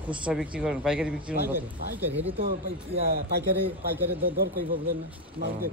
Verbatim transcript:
খুচরা বিক্রি করেন, পাইকারি বিক্রি করেন কত? পাইকারি তো পাইকারি পাইকারি দর কই বলবেন না।